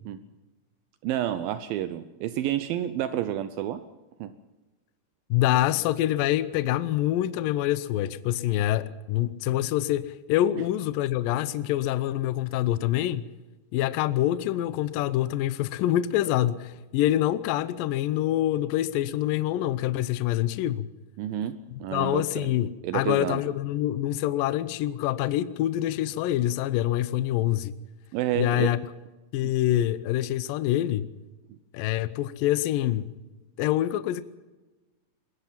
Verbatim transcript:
Hum. Não, Archeiro. Esse Genshin dá pra jogar no celular? Hum. Dá, só que ele vai pegar muita memória sua. É tipo assim, é, não- se você, se você, eu uso pra jogar, assim, que eu usava no meu computador também, e acabou que o meu computador também foi ficando muito pesado. E ele não cabe também no, no PlayStation do meu irmão, não, que era o PlayStation mais antigo. Uhum. Ah, Então, boto fé. assim, Ele é agora eu tava pesado. jogando no- num celular antigo, que eu apaguei tudo e deixei só ele, sabe? Era um iPhone onze. E É, aí, a- eu. que eu deixei só nele, é porque, assim, é a única coisa